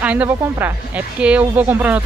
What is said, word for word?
Ainda vou comprar. É porque eu vou comprando